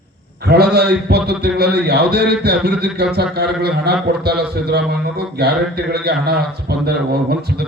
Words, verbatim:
ಕಳೆದ ಇಪ್ಪತ್ತು ತಿಂಗಳಲ್ಲಿ ಯಾವುದೇ ರೀತಿ ಅಭಿವೃದ್ಧಿ ಕೆಲಸ ಕಾರ್ಯಗಳಿಗೆ ಹಣ ಕೊಡ್ತಾ ಇಲ್ಲ ಸಿದ್ದರಾಮಯ್ಯನವರು. ಗ್ಯಾರಂಟಿಗಳಿಗೆ ಹಣ ಸ್ಪಂದನೆ ಹೊಂದಿಸಿದ